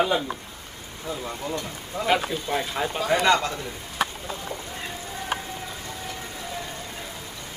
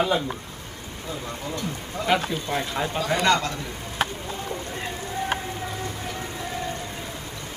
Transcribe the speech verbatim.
ভালো লাগবে বলো কাট কি পায় খায় পাতা না পাতা দিলে